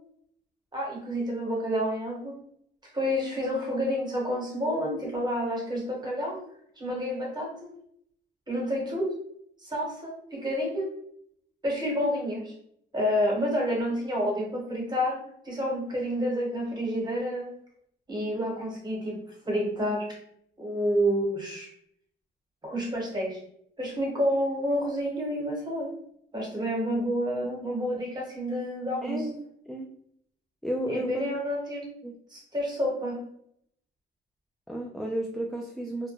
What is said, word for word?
Ah, e cozi também o bacalhau em água. Depois fiz um refogadinho só com cebola, meti para lá lascas de bacalhau, esmaguei a batata, juntei tudo, salsa, picadinha, depois fiz bolinhas. Uh, mas olha, não tinha óleo para fritar, meti só um bocadinho de azeite na frigideira e lá consegui tipo fritar os, os pastéis. Depois comi com um arrozinho e uma salada. Acho também é uma boa, uma boa dica assim de, de almoço. É, é. Eu, em vez de não ter, ter sopa. Ah, olha, hoje por acaso fiz uma